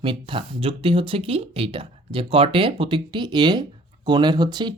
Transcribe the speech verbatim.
মিথ্যা। যুক্তি হচ্ছে কি এইটা যে কটের প্রতীকটি এ, কোণের হচ্ছে